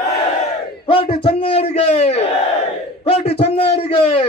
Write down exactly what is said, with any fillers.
ಕೋಟಿ ಚೆನ್ನೈರಿಗೆ, ಕೋಟಿ ಚೆನ್ನೈರಿಗೆ.